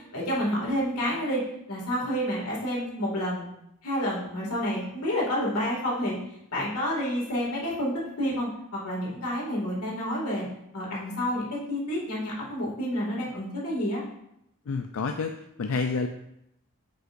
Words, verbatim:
Vậy cho mình hỏi thêm cái nữa đi, là sau khi mà đã xem một lần, hai lần mà sau này hông biết là có lần ba hay không thì bạn có đi xem mấy cái phân tích phim hông? Hoặc là những cái mà người ta nói về, ờ, đằng sau những cái chi tiết nhỏ nhỏ trong bộ phim là nó đang ẩn chứa cái gì á? Ừm, có chứ, mình hay, ơ